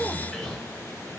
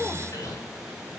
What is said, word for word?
(no speech)